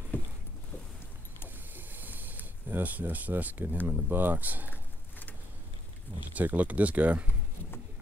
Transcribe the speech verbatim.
Yes, yes, yes, getting him in the box. Let's take a look at this guy.